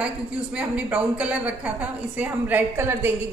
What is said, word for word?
क्योंकि उसमें हमने ब्राउन कलर रखा था, इसे हम रेड कलर देंगे